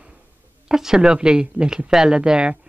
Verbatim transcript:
That's a lovely little fella there.